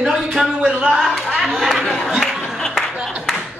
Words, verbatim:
You know you're coming with a lie?